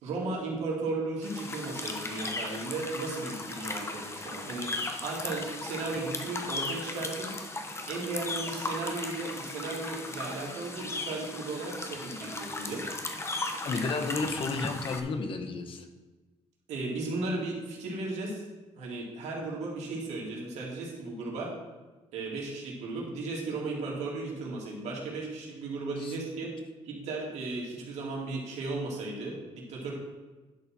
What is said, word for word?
Roma İmparatorluğu hiç yıkılmasaydı dünya tarihinde nasıl bir dünya olacaktı? Yani alternatif senaryo bütün ortaya çıkartıp en beğendiğimiz senaryo ile senaryo ile alakalı bir süperli kurulu olarak sorun. Hani genel böyle soru cevap tarzında mı ilerleyeceğiz? Ee, biz bunlara bir fikir vereceğiz. Hani her gruba bir şey söyleyeceğiz. Mesela diyeceğiz ki bu gruba beş e, kişilik bir grup. Diyeceğiz ki Roma İmparatorluğu yıkılmasaydı. Başka beş kişilik bir gruba diyeceğiz ki Hitler e, hiçbir zaman bir şey olmasaydı, diktatör